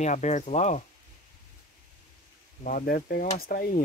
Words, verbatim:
A aberto lá, ó. Lá deve pegar umas trainhas.